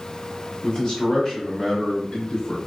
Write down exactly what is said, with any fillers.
with his direction a matter of indifference.